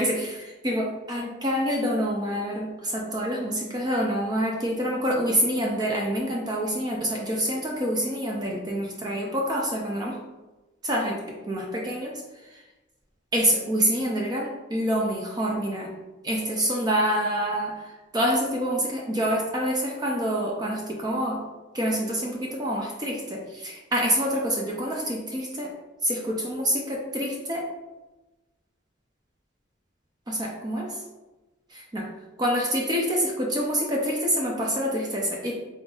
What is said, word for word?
Sí, tipo, acá en el Don Omar, o sea, todas las músicas de Don Omar, que no me acuerdo, Wisin y Yandel, a mí me encantaba Wisin y Yandel, o sea, yo siento que Wisin y Yandel de nuestra época, o sea, cuando éramos, ¿sabes?, más pequeños, es Wisin y Yandel era lo mejor, mira, este Sundada, todo ese tipo de música, yo a veces cuando, cuando estoy como, que me siento así un poquito como más triste, ah, eso es otra cosa, yo cuando estoy triste, si escucho música triste, o sea, ¿cómo es? No, cuando estoy triste, si escucho música triste, se me pasa la tristeza. Y